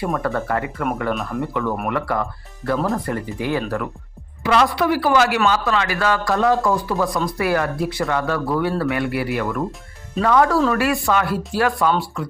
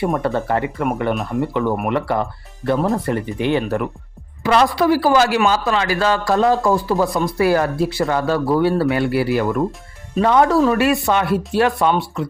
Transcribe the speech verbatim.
ಮಟ್ಟದ ಕಾರ್ಯಕ್ರಮಗಳನ್ನು ಹಮ್ಮಿಕೊಳ್ಳುವ ಮೂಲಕ ಗಮನ ಸೆಳೆದಿದೆ ಎಂದರು. ಪ್ರಾಸ್ತಾವಿಕವಾಗಿ ಮಾತನಾಡಿದ ಕಲಾ ಕೌಸ್ತುಭ ಸಂಸ್ಥೆಯ ಅಧ್ಯಕ್ಷರಾದ ಗೋವಿಂದ ಮೇಲ್ಗೇರಿ ಅವರು, ನಾಡು ನುಡಿ ಸಾಹಿತ್ಯ ಸಾಂಸ್ಕೃತಿಕ